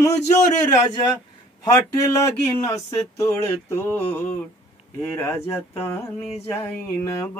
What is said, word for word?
जोरे राजा फाटे लगी नस तोड़ तोड़ ए राजा तानी जाई ना।